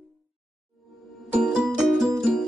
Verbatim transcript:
(no speech)